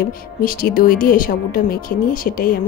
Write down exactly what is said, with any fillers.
মিষ্টি দই দিয়ে সাবুটা মেখে নিয়ে সেটাই আমি